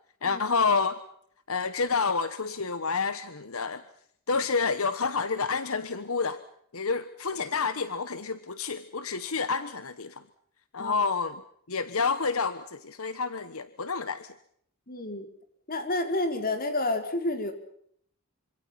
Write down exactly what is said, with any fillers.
然后呃知道我出去玩呀什么的，都是有很好这个安全评估的，也就是风险大的地方我肯定是不去，我只去安全的地方，然后也比较会照顾自己，所以他们也不那么担心。嗯，那那那你的那个出去旅